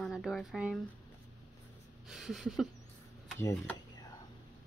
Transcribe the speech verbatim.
on a door frame. yeah, yeah, yeah.